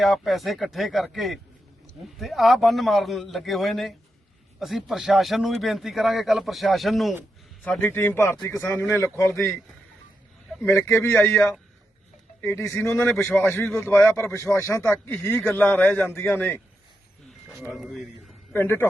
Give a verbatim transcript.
ਆ ਪੈਸੇ ਇਕੱਠੇ ਕਰਕੇ ਤੇ ਆ ਬੰਨ ਮਾਰਨ ਲੱਗੇ ਹੋਏ ਨੇ। ਅਸੀਂ ਪ੍ਰਸ਼ਾਸਨ ਨੂੰ ਵੀ ਬੇਨਤੀ ਕਰਾਂਗੇ, ਕੱਲ ਪ੍ਰਸ਼ਾਸਨ ਨੂੰ ਸਾਡੀ ਟੀਮ ਭਾਰਤੀ ਕਿਸਾਨ ਯੂਨੀਅਨ ਲਖੋਵਾਲ ਦੀ ਮਿਲ ਕੇ ਵੀ ਆਈ ਆ। ਏਡੀਸੀ ਨੂੰ ਉਹਨਾਂ ਨੇ ਵਿਸ਼ਵਾਸ ਵੀ ਦਵਾਇਆ, ਪਰ ਵਿਸ਼ਵਾਸਾਂ ਤੱਕ ਹੀ ਗੱਲਾਂ ਰਹਿ ਜਾਂਦੀਆਂ ਨੇ। ਪਿੰਡ